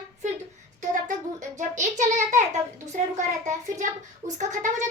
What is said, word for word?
फिर तो तब तक जब एक चला जाता है तब दूसरा रुका रहता है, फिर जब उसका खत्म हो जाता है